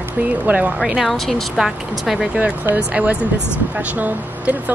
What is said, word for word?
Exactly what I want right now. Changed back into my regular clothes. I was in business professional. Didn't film